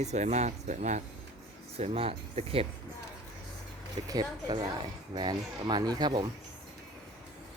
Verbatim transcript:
สวยมากสวยมากสวยมากตะเข็บตะเข็บปลาไหลแหวนประมาณนี้ครับผม